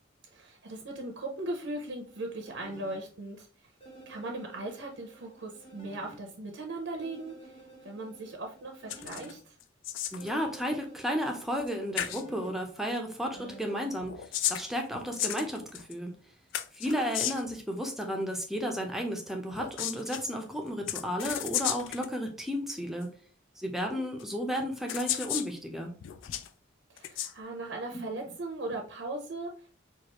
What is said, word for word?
Ja, das mit dem Gruppengefühl klingt wirklich einleuchtend. Kann man im Alltag den Fokus mehr auf das Miteinander legen, wenn man sich oft noch vergleicht? Ja, teile kleine Erfolge in der Gruppe oder feiere Fortschritte gemeinsam. Das stärkt auch das Gemeinschaftsgefühl. Viele erinnern sich bewusst daran, dass jeder sein eigenes Tempo hat und setzen auf Gruppenrituale oder auch lockere Teamziele. Sie werden, so werden Vergleiche unwichtiger. Ah, nach einer Verletzung oder Pause